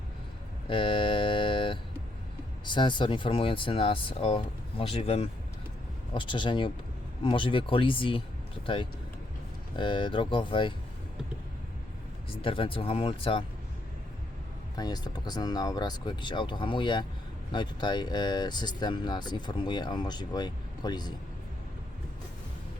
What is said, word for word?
sensor informujący nas o możliwym ostrzeżeniu, możliwej kolizji tutaj drogowej z interwencją hamulca. Fajnie jest to pokazane na obrazku, jakieś auto hamuje, no i tutaj system nas informuje o możliwej kolizji.